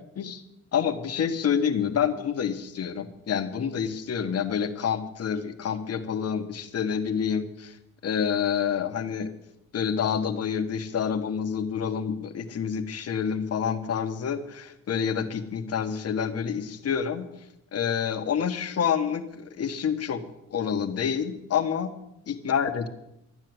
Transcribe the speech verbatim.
Ama bir şey söyleyeyim mi? Ben bunu da istiyorum. Yani bunu da istiyorum. Ya böyle kamptır, kamp yapalım, işte ne bileyim, eee, hani böyle dağda bayırda işte arabamızda duralım, etimizi pişirelim falan tarzı, böyle ya da piknik tarzı şeyler böyle istiyorum. Eee, ona şu anlık eşim çok oralı değil ama ikna edelim.